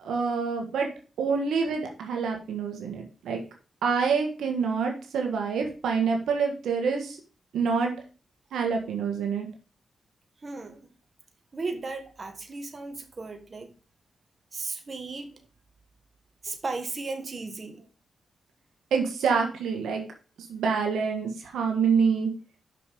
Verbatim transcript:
uh, but only with jalapenos in it. Like, I cannot survive pineapple if there is not jalapenos in it. Hmm. Wait, that actually sounds good. Like sweet, spicy, and cheesy. Exactly, like balance, harmony.